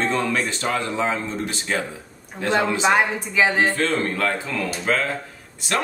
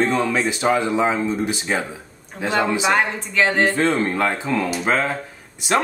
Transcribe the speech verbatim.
We're gonna make the stars align. We're gonna do this together. I'm That's glad how I'm we're vibing together. You feel me? Like, come on, bruh. Some